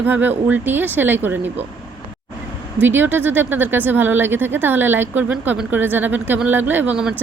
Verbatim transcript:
এভাবে উল্টিয়ে সেলাই করে নিব। ভিডিওটা যদি আপনাদের কাছে ভালো লাগে থাকে তাহলে লাইক করবেন, কমেন্ট করে জানাবেন কেমন লাগলো এবং আমার